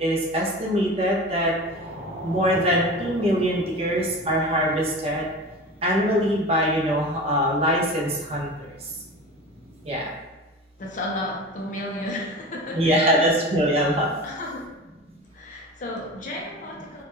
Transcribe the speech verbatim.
It's estimated that more than two million deers are harvested annually by, you know, uh, licensed hunters. Yeah. That's a lot, two million. Yeah, that's really a lot. So, geopolitical